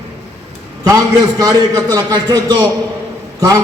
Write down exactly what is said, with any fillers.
కాంగ్రెస్ కార్యకర్తల కష్టంతో